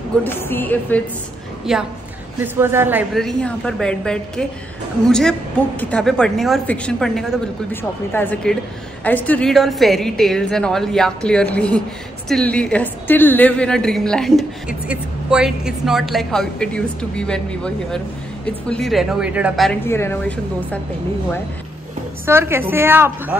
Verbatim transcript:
Good to see if it's या this was our library. यहाँ पर बैठ बैठ के मुझे बुक किताबें पढ़ने का और फिक्शन पढ़ने का तो बिल्कुल भी शौक नहीं था as a kid. I used to read all fairy tales and all, या clearly still still live in a dream land. It's it's quite it's not like how it used to be when we were here. It's fully renovated. Apparently renovation दो साल पहले ही हुआ है। Sir कैसे हैं आप?